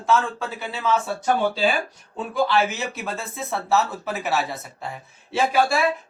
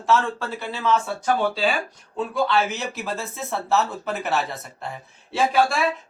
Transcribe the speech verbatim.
संतान उत्पन्न करने में सक्षम होते हैं उनको आईवीएफ की मदद से संतान उत्पन्न कराया जा सकता है। यह क्या होता है,